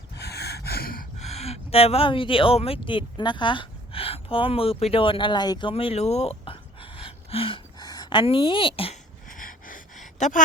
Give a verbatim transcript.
แต่ว่าวิดีโอไม่ติดนะคะเพราะมือไปโดนอะไรก็ไม่รู้อันนี้